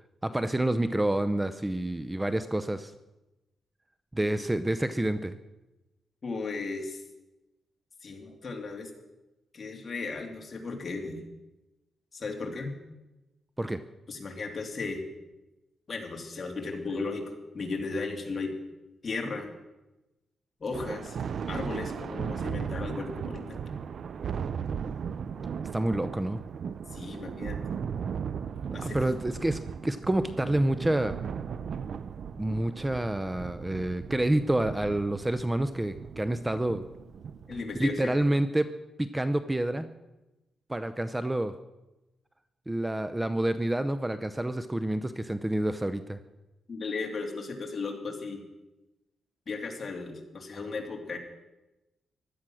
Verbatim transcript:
Aparecieron los microondas y, y varias cosas de ese, de ese accidente. Pues siento a la vez que es real, no sé por qué. ¿Sabes por qué? ¿Por qué? Pues imagínate hace, bueno, pues se va a escuchar un poco lógico, millones de años solo hay tierra, hojas, árboles, ¿cómo vas a inventar algo como ahorita? Está muy loco, ¿no? Sí, imagínate. Ah, Hace, pero es que es, es como quitarle mucha, mucha eh, crédito a, a los seres humanos que, que han estado en la investigación. literalmente picando piedra para alcanzarlo, la, la modernidad, ¿no? Para alcanzar los descubrimientos que se han tenido hasta ahorita. Dale, pero no se te hace loco así. Viajas al, no sé, a una época